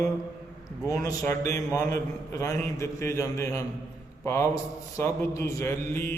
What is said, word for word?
ਗੁਣ ਸਾਡੇ ਮਨ ਰਾਹੀਂ ਦਿੱਤੇ ਜਾਂਦੇ ਹਨ। ਭਾਵ ਸਭ ਦੁਜ਼ੈਲੀ